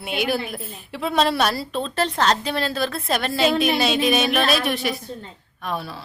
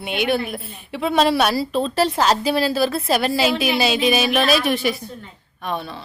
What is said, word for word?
ఏడు వందలు ఇప్పుడు మనం టోటల్ సాధ్యమైనంత వరకు సెవెన్ నైన్టీ నైన్టీ నైన్ లోనే చూసేసి అవును